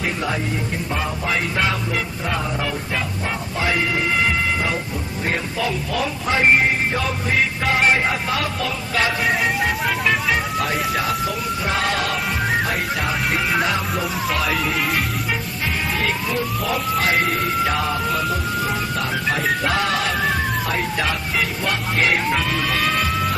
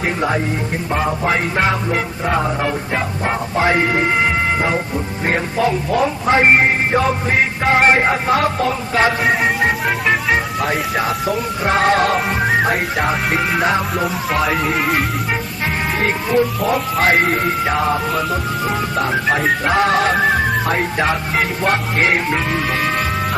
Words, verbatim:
สิ่งไหลขึ้นมาไฟน้ำลมตราเราจะฝ่าไปเราฝึกเตรียมป้องของภัยยอมพลีกายอาสาป้องกันไปจากสงครามไปจากดินน้ำลมไฟอีกมูลของภัยจากมนุษย์ต่างไปล้านไปจากชีวเคมี